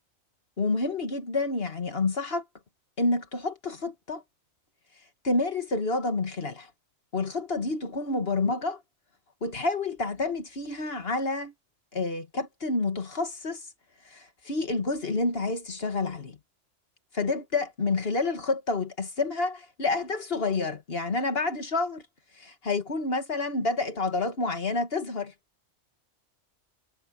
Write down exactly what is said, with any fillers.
ومهم جدًا يعني أنصحك إنك تحط خطة تمارس الرياضة من خلالها، والخطة دي تكون مبرمجة وتحاول تعتمد فيها على آآ كابتن متخصص في الجزء اللي أنت عايز تشتغل عليه، فتبدأ من خلال الخطة وتقسّمها لأهداف صغيّرة، يعني أنا بعد شهر هيكون مثلًا بدأت عضلات معيّنة تظهر.